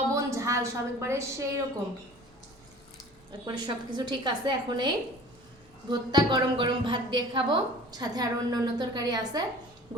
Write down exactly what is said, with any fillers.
লবণ ঝাল সব একবারে সেই রকম, একবারে সব কিছু ঠিক আছে। এখন এই ভর্তা গরম গরম ভাত দিয়ে খাবো, সাথে আরো অন্য অন্য তরকারি আছে।